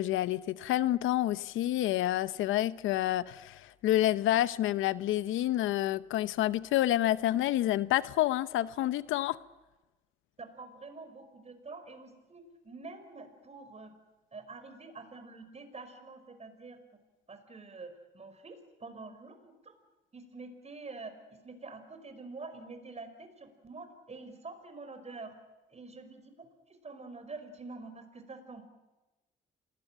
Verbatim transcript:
J'ai allaité très longtemps aussi et euh, c'est vrai que euh, le lait de vache, même la blédine, euh, quand ils sont habitués au lait maternel, ils aiment pas trop, hein, ça prend du temps. Ça prend vraiment beaucoup de temps et aussi même pour euh, euh, arriver à faire le détachement, c'est-à-dire pour- parce que euh, mon fils, pendant longtemps, il se mettait, euh, il se mettait à côté de moi, il mettait la tête sur moi et il sentait mon odeur. Et je lui dis, pourquoi tu sens mon odeur? Il dit, maman, parce que ça sent.